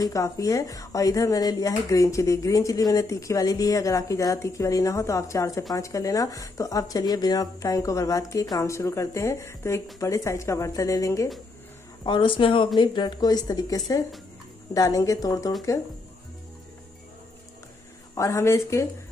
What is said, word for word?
काफी है। और इधर मैंने लिया है ग्रीन चिली। ग्रीन चिली मैंने तीखी वाली ली है। अगर आपकी ज्यादा तीखी वाली ना हो तो आप चार से पांच कर लेना। तो अब चलिए बिना टाइम को बर्बाद किए काम शुरू करते हैं। तो एक बड़े साइज का बर्तन ले लेंगे और उसमें हम अपनी ब्रेड को इस तरीके से डालेंगे तोड़ तोड़ के। और हमें इसके